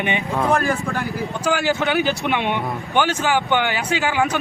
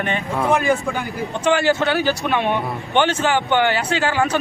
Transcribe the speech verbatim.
ఉత్సవాలు చేసుకోవడానికి ఉత్సవాలు చేసుకోవడానికి తెచ్చుకున్నాము. పోలీసు ఎస్ఐ గారు లంచం